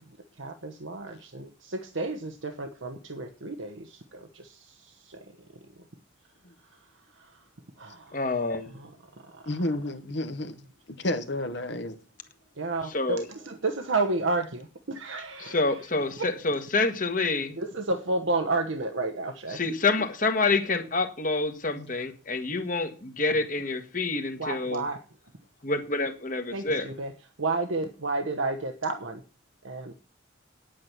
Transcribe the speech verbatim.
The cap is large, and six days is different from two or three days ago. Just saying. Um. Cats are hilarious. Yeah. So this is, this is how we argue. So so so essentially, this is a full blown argument right now, Shay. See, some somebody can upload something and you won't get it in your feed until why, why? whenever whenever it's there. You, why did why did I get that one? And